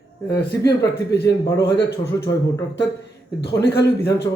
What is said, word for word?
CPM প্রার্থী পেয়েছেন বারো হাজার ছশো ছয় ভোট, অর্থাৎ ধনেখালি বিধানসভা